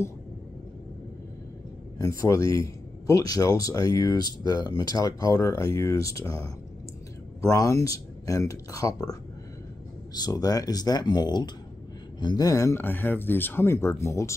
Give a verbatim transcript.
And for the bullet shells, I used the metallic powder. I used uh, bronze and copper. So that is that mold. And then I have these hummingbird molds.